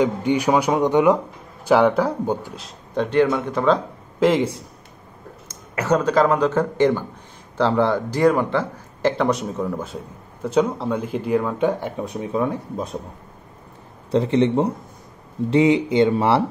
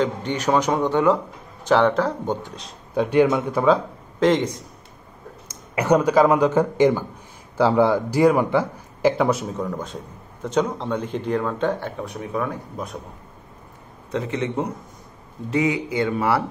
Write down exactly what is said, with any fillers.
D সমান সমান কত হলো চার আটা বত্রিশ তার ডি এর মান কিন্তু আমরা পেয়ে গেছি এখন আমাদের কার মান দরকার এর মান তো আমরা ডি এর মানটা এক নম্বর সমীকরণে বসাই দিই তো চলো আমরা লিখি ডি এর মানটা এক নম্বর সমীকরণে বসাবো তাহলে কি লিখব ডি এর মান